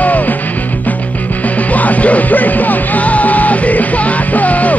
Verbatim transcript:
One, two, three, four, oh, mi pato.